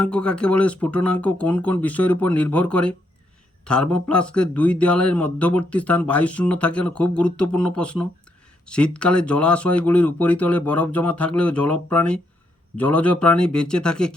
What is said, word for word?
কাকে বলে, স্ফুটনাঙ্ক কোন কোন বিষয়ের উপর নির্ভর করে, থার্মোফ্লাস্কের দুই দেওয়ালের মধ্যবর্তী স্থান বায়ুশূন্য থাকে না, খুব গুরুত্বপূর্ণ প্রশ্ন। শীতকালে জলাশয়গুলির উপরিতলে বরফ জমা থাকলেও জলপ্রাণী জলজ প্রাণী বেঁচে থাকে